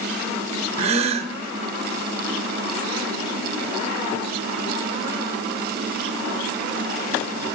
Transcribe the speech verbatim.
(no speech)